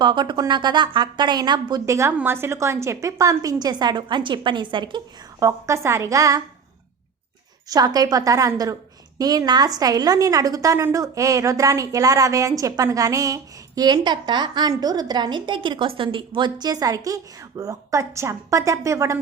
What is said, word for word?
పోగొట్టుకున్నా కదా, అక్కడైనా బుద్ధిగా మసులుకో అని చెప్పి పంపించేశాడు అని చెప్పనేసరికి ఒక్కసారిగా షాక్ అయిపోతారు అందరూ. నీ నా స్టైల్లో నేను అడుగుతానుండు, ఏ రుద్రాణి ఇలా రావే అని చెప్పాను కానీ ఏంటత్తా అంటూ రుద్రాణి దగ్గరికి వస్తుంది. వచ్చేసరికి ఒక్క చెంప దెబ్బ ఇవ్వడం